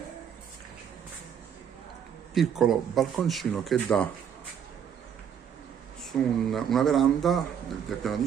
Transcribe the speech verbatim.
Piccolo balconcino che dà su un, una veranda del, del piano di